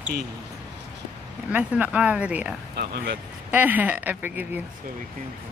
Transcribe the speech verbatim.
You're messing up my video. Oh, my bad. I forgive you. That's where we came from.